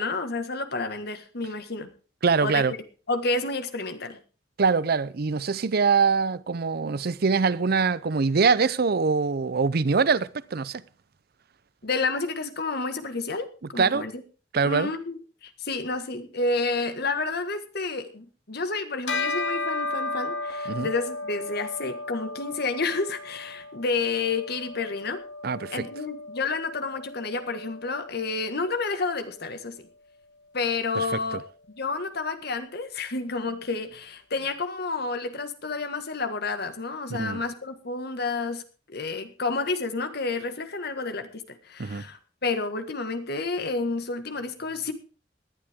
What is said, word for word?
¿no? O sea, solo para vender, me imagino. Claro, O de claro. que, o que es muy experimental. Claro, claro. Y no sé si te ha, como, no sé si tienes alguna como idea de eso o, o opinión al respecto, no sé. De la música que es como muy superficial, como Claro, comercial. claro, claro. Mm, sí, no, sí. Eh, la verdad, este, yo soy, por ejemplo, yo soy muy fan, fan, fan, Ujú. desde, hace- desde hace como quince años de Katy Perry, ¿no? Ah, perfecto. Entonces, yo lo he notado mucho con ella, por ejemplo, eh, nunca me ha dejado de gustar, eso sí. Perfecto. Pero yo notaba que antes como que tenía como letras todavía más elaboradas, ¿no? O sea, Ujú, más profundas, eh, como dices, ¿no? Que reflejan algo del artista. ujú. Pero últimamente en su último disco sí.